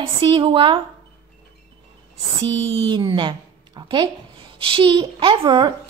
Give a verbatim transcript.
सी हुआ seen. Okay, she ever